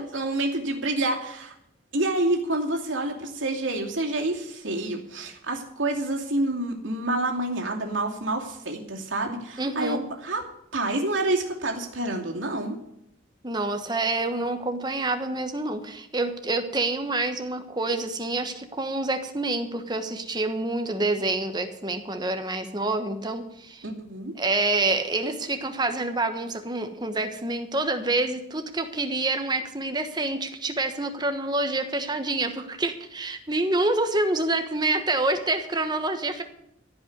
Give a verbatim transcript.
É um momento de brilhar. E aí, quando você olha pro C G I, o C G I feio, as coisas assim, mal amanhadas, mal, mal feitas, sabe? Uhum. Aí eu, rapaz, não era isso que eu tava esperando, não. Nossa, eu não acompanhava mesmo, não. Eu, eu tenho mais uma coisa, assim, acho que com os X-Men, porque eu assistia muito desenho do X-Men quando eu era mais nova, então... Uhum. É, eles ficam fazendo bagunça com, com os X-Men toda vez e tudo que eu queria era um X-Men decente, que tivesse uma cronologia fechadinha, porque nenhum dos filmes dos X-Men até hoje teve cronologia fechadinha.